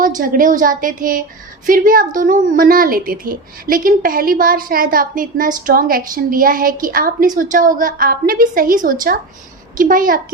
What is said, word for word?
बहुत झगड़े हो जाते थे, फिर भी आप दोनों मना लेते थे। लेकिन पहली बार शायद आपने इतना स्ट्रॉन्ग एक्शन लिया है कि आपने सोचा होगा, आपने भी सही सोचा कि भाई आपकी